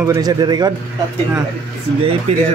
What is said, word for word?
Indonesia Dragon. Nah, V I P